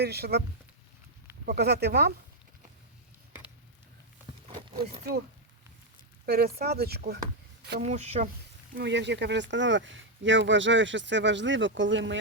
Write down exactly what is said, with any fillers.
Вирішила показати вам ось цю пересадочку, тому що, ну, як я вже сказала, я вважаю, що це важливо, коли ми